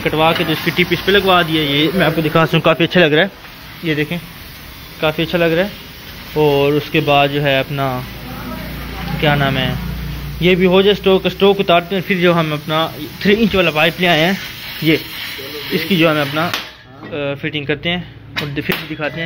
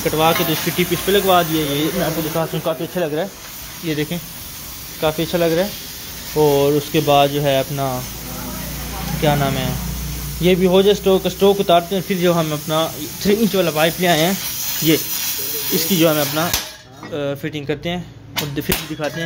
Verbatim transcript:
कटवा के तो इसकी टिप इस पे लगवा दिया। ये मैं आपको दिखा सकूँ, काफ़ी अच्छा लग रहा है, ये देखें काफ़ी अच्छा लग रहा है। और उसके बाद जो है अपना क्या नाम है, ये भी हो जाए स्टोक स्टोक उतारते हैं। फिर जो हम अपना थ्री इंच वाला पाइप ले आए हैं, ये इसकी जो है हम अपना फिटिंग करते हैं और फिर दिखाते हैं।